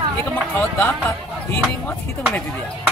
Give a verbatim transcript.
ඒක මම කවදාකවත් හීනෙන්වත් හිතුවේ නැති දෙයක්.